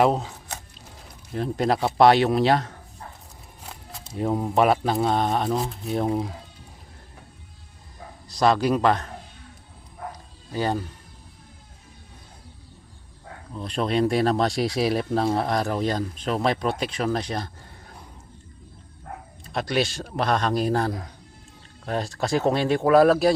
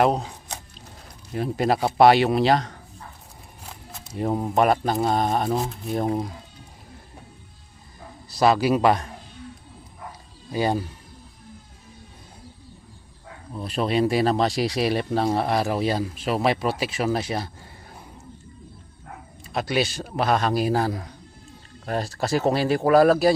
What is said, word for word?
Yung pinakapayong niya, yung balat ng uh, ano, yung saging pa. Ayan. Oh, so hindi na masisilip ng araw yan. So may protection na siya. At least mahahanginan. Kasi kung hindi ko lalagyan